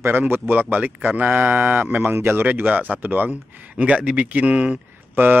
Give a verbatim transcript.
Peran buat bolak-balik karena memang jalurnya juga satu doang, nggak dibikin